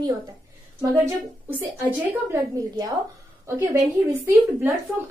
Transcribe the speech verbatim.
नहीं होता है। मगर जब उसे अजय का ब्लड मिल गया, okay, when he received blood from